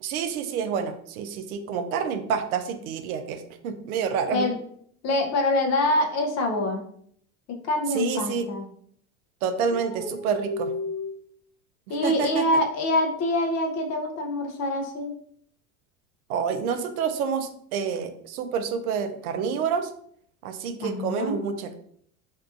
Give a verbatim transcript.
Sí, sí, sí, es bueno. Sí, sí, sí. Como carne en pasta, sí te diría que es medio raro. El- le, pero le da el sabor. Es carne en Sí, pasta. sí, totalmente, súper rico. ¿Y, y, a, y a ti allá qué te gusta almorzar así? Hoy, nosotros somos eh, súper, súper carnívoros, así que Ajá. comemos mucha.